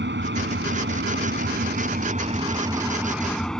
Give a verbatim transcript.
(no speech)